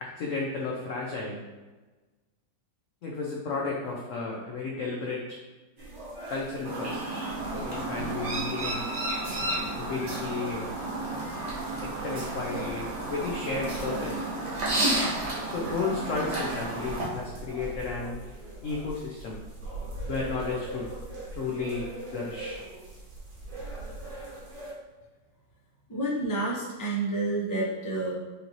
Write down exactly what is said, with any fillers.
accidental or fragile. It was a product of uh, a very deliberate cultural choices. So it had meaning which uh, encouraged by a very shared purpose. So those choices, I believe, has created an ecosystem where knowledge could truly flourish. One last angle that uh,